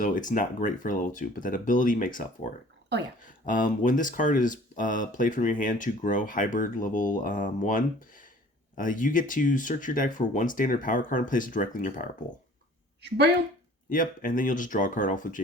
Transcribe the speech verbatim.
So it's not great for level two, but that ability makes up for it. Oh, yeah. Um, when this card is uh, played from your hand to grow hybrid level um, one, uh, you get to search your deck for one standard power card and place it directly in your power pool. Bam! Yep, and then you'll just draw a card off of J